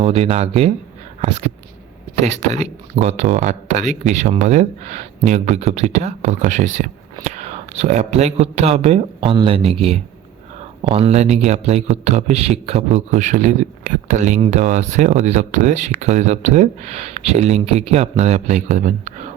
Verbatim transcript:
দিন আগে আজকে তেইশ তারিখ গত আট তারিখ ডিসেম্বরের নিয়োগ বিজ্ঞপ্তিটা প্রকাশ হয়েছে। সো অ্যাপ্লাই করতে হবে অনলাইনে গিয়ে অনলাইনে গিয়ে অ্যাপ্লাই করতে হবে। শিক্ষা প্রকৌশলীর একটা লিঙ্ক দেওয়া আছে অধিদপ্তরের শিক্ষা অধিদপ্তরের, সেই লিঙ্কে গিয়ে আপনারা অ্যাপ্লাই করবেন।